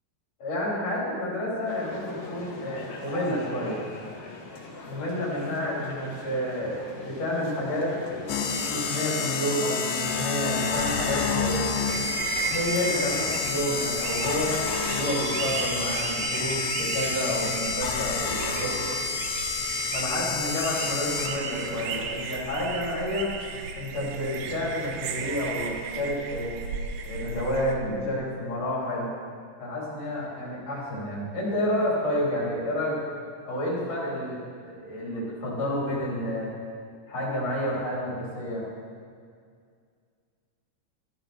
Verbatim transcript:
يعني حياة المدرسة ممكن تكون آه، مملة شوية. مملة من إنها مش آه، بتعمل حاجات روتينية كل يوم، أو إن هي بتعمل حاجات هي اللي بتعمل كل يوم، أو هو هو بيتدرب مع الدروس لكذا أو لكذا أو كده. فأنا حاسس إن جامعة المدارس مملة شوية. هي حاجة جماعية، أنت بتشارك مسؤولية وبتشارك آه، ندوات وبتشارك في مراحل. انا حاسس ان هي يعني احسن. يعني انت ايه رايك؟ طيب يعني ايه رايك، او ايه الفرق اللي بت... اللي بتفضله بين ال- الحياه الجامعيه والحياه المدرسيه؟